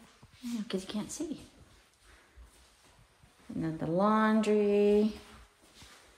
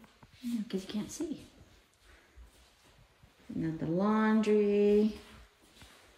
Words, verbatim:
Because you can't see. And then the laundry.